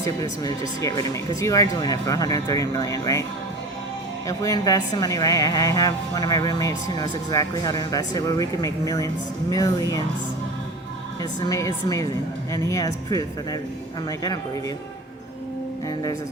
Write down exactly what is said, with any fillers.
stupidest move just to get rid of me, because you are doing it for one hundred thirty million, right? If we invest the money right, I have one of my roommates who knows exactly how to invest it, where we can make millions, millions. It's, ama it's amazing, and he has proof, and I, I'm like, I don't believe you. And there's a